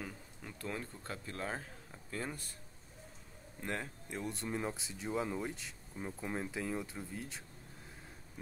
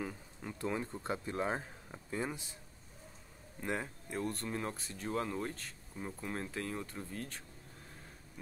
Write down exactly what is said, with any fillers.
um tônico capilar apenas, né? Eu uso minoxidil à noite, como eu comentei em outro vídeo.